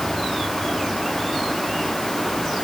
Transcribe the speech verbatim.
(no speech)